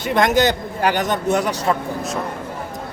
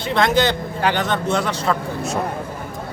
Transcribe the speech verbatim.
ভাঙ্গে এক হাজার দু হাজার শর্ট শর্ট